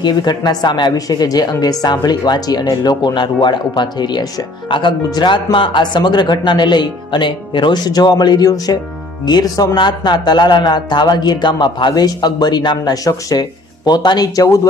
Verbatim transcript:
કેવી ઘટના સામે આવી છે કે જે અંગે સાંભળી વાંચી અને લોકોના રૂવાડા ઉભા થઈ રહ્યા છે। આખા ગુજરાતમાં આ સમગ્ર ઘટનાને લઈ અને રોષ જોવા મળી રહ્યો છે। ગીર સોમનાથના તલાલાના ધાવાગીર ગામમાં ભાવેશ અકબરી નામના શખ્સે પોતાની ચૌદ